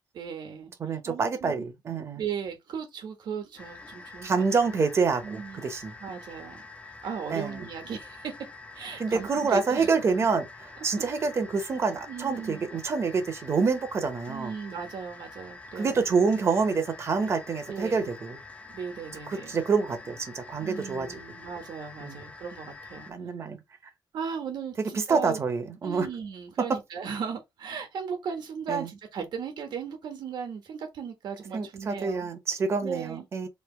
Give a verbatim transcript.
네. 저는 좀 어 그 빨리빨리 예예. 네. 그렇죠, 그렇죠. 좀 좋은 것 감정 같아요. 배제하고 그 음 대신. 맞아요. 아 어려운 예. 이야기. 근데 감정 그러고 나서 배제하고. 해결되면 진짜 해결된 그 순간 아 처음부터 얘기 음. 우리 처음 얘기했듯이 너무 행복하잖아요. 음 맞아요, 맞아요. 그게 또 그래요. 좋은 경험이 돼서 다음 갈등에서도 네. 해결되고. 그 네네네네. 진짜 그런 것 같아요 진짜. 관계도 좋아지고. 음 맞아요, 음. 맞아요. 그런 것 같아요. 맞는 말인 아 오늘 되게 진짜 비슷하다 저희. 어. 음 그러니까요. 행복한 순간 네. 진짜 갈등 해결된 행복한 순간 생각하니까 그 정말 생 좋네요. 저도요. 네. 즐겁네요. 예.